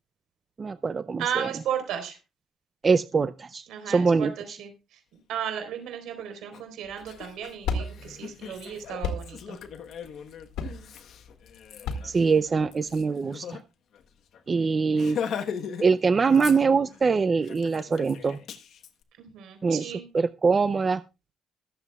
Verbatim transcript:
No me acuerdo cómo se Ah, llama. Sportage. Sportage, Ajá, son bonitos. Sportage, sí. Ah, la Luis me lo enseñó porque lo estuvieron considerando también y me dijo que sí, lo vi, estaba bonito. Sí, esa esa me gusta. Y el que más, más me gusta, el la Sorento. Ujú, Es sí. súper cómoda.